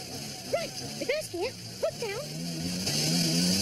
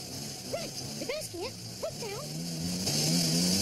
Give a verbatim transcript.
Right, the basket, put down.